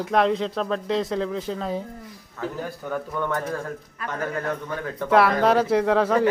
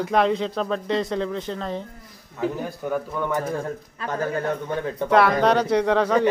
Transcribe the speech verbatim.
अविशेषचा birthday celebration आहे. अविनाश थोरात तुम्हाला माहिती असेल, पादर गेल्यावर तुम्हाला भेटतो. अंधारच आहे जरासा.